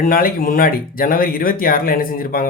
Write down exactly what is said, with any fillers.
ரெண்டு நாளைக்கு முன்னாடி ஜனவரி இருபத்தி ஆறில் என்ன செஞ்சுருப்பாங்க